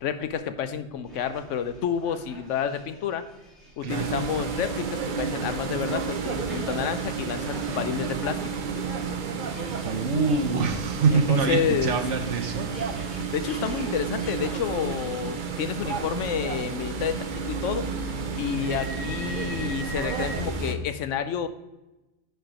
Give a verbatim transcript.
réplicas que parecen como que armas, pero de tubos y balas de pintura. Utilizamos réplicas que parecen armas de verdad, como tinta naranja, y lanzan balines de plástico. Uh, Entonces, no había escuchado hablar de eso. De hecho está muy interesante, de hecho tienes uniforme militar y todo, y aquí se recrean como que escenario